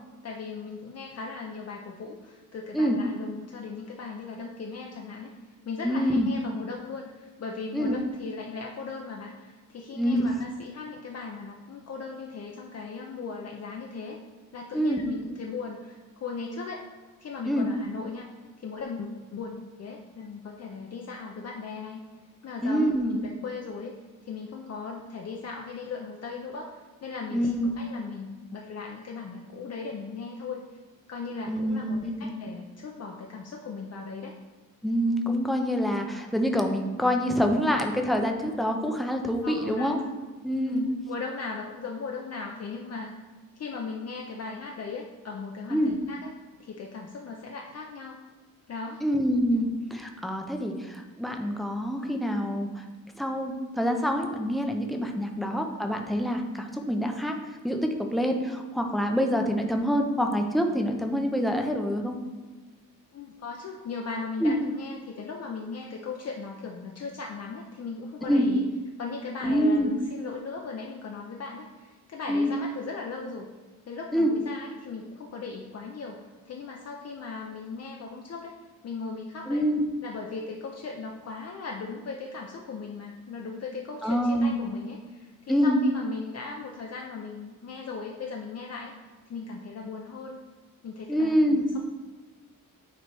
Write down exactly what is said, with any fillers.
Tại vì mình cũng nghe khá là nhiều bài cổ vũ, từ cái bài Ừm. "Lạnh lùng" cho đến những cái bài như là "Đông Kiếm Em" chẳng hạn ấy. Mình rất là hay nghe Ừm. vào mùa đông luôn, bởi vì mùa Ừm. đông thì lạnh lẽo, cô đơn mà bạn. Thì khi nghe Ừm. mà ca sĩ hát những cái bài mà nó cũng cô đơn như thế trong cái, ơ, mùa lạnh giá như thế ấy, là tự nhiên là Ừm. mình cũng thấy buồn. Hồi ngày trước ấy, khi mà mình còn ở Ừm. Hà Nội nha, thì mỗi lần buồn thế ấy là mình có thể là đi dạo với bạn bè này. Nhưng mà giờ khi mà mình về Ừm. quê rồi ấy, thì mình không có thể đi dạo hay đi lượn Hồ Tây nữa, nên là mình chỉ có cách là Ừm. mình bật lại những cái bản nhạc cũ đấy để mình nghe thôi. Coi như là cũng là một cái cách Ừm. để trút bỏ cái cảm xúc của mình vào đấy đấy. Ừm, cũng coi như là giống như, kiểu, mình coi như sống lại một cái thời gian trước đó cũng khá là thú vị, Ờ, đúng đấy. không? Ừm, Ừm. mùa đông nào nó cũng giống mùa đông nào, thế nhưng mà khi mà mình nghe cái bài hát đấy ấy, ở một cái hoàn cảnh Ừm. khác ấy, thì cái cảm xúc nó sẽ lại khác nhau. Đó. Ừm. Ờ, thế thì bạn có khi nào sau thời gian sau ấy, bạn nghe lại những cái bản nhạc đó và bạn thấy là cảm xúc mình đã khác, ví dụ tích cực lên, hoặc là bây giờ thì lại thấm hơn, hoặc ngày trước thì lại thấm hơn nhưng bây giờ đã thay đổi rồi không? Ừm, có chứ, nhiều bài mà mình đã từng Ừm. nghe thì cái lúc mà mình nghe cái câu chuyện nó, kiểu, nó chưa chạm lắm ấy, thì mình cũng không có để ý. Ừm. Còn như cái bài là Ừm. "Xin lỗi nữa" vừa nãy mình có nói với bạn ấy, cái bài đấy ra Ừm. mắt từ rất là lâu rồi. Cái lúc nó mới ra Ừm. ấy thì mình cũng không có để ý quá nhiều. Thế nhưng mà sau khi mà mình nghe vào hôm trước đấy, mình ngồi mình khóc đấy, Ừm. là bởi vì cái câu chuyện nó quá là đúng với cái cảm xúc của mình mà, nó đúng với cái câu Ờ. chuyện chia tay của mình ấy. Thì sau khi mà Ừm. mình đã một thời gian mà mình nghe rồi ấy, bây giờ mình nghe lại ấy, thì mình cảm thấy là buồn hơn, mình thấy cái cảm xúc Ừm.